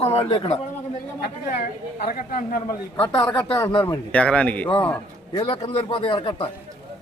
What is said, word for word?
వాళ్ళు ఇక్కడ కట్ట అరకట్ట అంటున్నారు మళ్ళీ ఎకరానికి ఏ లెక్కన సరిపోతాయి అరకట్ట